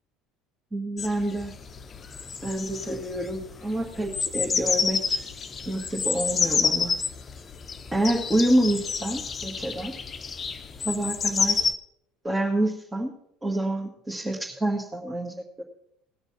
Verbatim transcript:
Ben de, ben de seviyorum ama pek e, görmek nasip olmuyor bana. Eğer uyumamışsam geceden sabaha kadar dayanmışsam o zaman dışarı çıkarsam ancak görürüm.